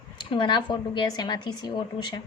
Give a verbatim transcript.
One આ four two gas એમાંથી C O two છે.